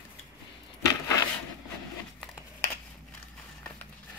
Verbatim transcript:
(no speech)